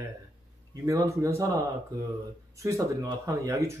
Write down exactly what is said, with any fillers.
유명한 훈련사나 그 수의사들이 하는 이야기 중에